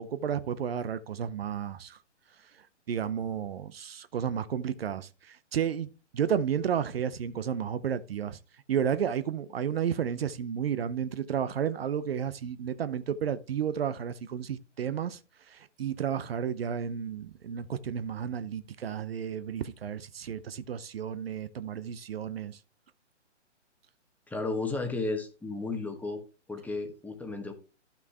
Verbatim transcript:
poco para después poder agarrar cosas más, digamos, cosas más complicadas. Che, y yo también trabajé así en cosas más operativas. Y verdad que hay como, hay una diferencia así muy grande entre trabajar en algo que es así netamente operativo, trabajar así con sistemas y trabajar ya en, en cuestiones más analíticas de verificar si- ciertas situaciones, tomar decisiones. Claro, vos sabés que es muy loco porque justamente